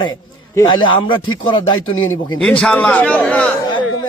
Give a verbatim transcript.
তাহলে আমরা ঠিক করার দায়িত্ব নিয়ে নিব কিন্তু ইনশাআল্লাহ।